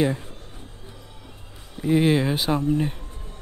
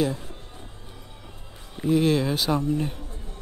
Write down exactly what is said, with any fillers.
ये है सामने।